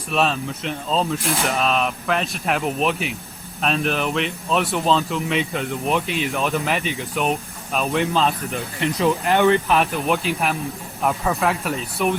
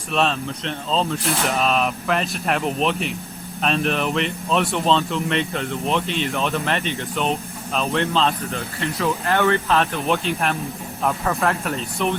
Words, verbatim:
Line machine, all machines are batch type of working, and uh, we also want to make uh, the working is automatic, so uh, we must uh, control every part of working time uh, perfectly, so